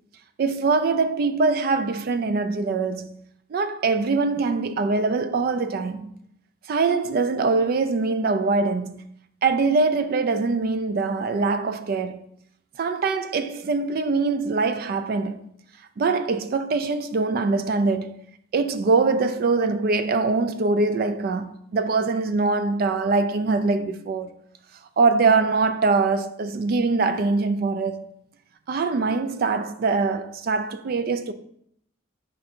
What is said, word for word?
We forget that people have different energy levels. Not everyone can be available all the time. Silence doesn't always mean the avoidance. A delayed reply doesn't mean the lack of care. Sometimes it simply means life happened. But expectations don't understand it. It's go with the flow and create our own stories like uh, the person is not uh, liking us like before, or they are not uh, s- s- giving the attention for us. Our mind starts the start to create a sto-